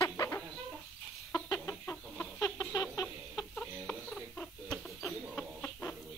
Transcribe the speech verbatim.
Why don't you come out here and, and let's get the, the funeral all squared away